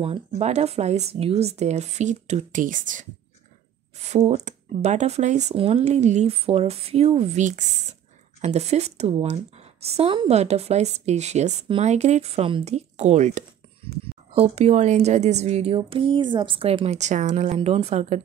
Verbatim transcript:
One, butterflies use their feet to taste. Fourth, butterflies only live for a few weeks. And the fifth one, some butterfly species migrate from the cold. Hope you all enjoyed this video. Please subscribe my channel and don't forget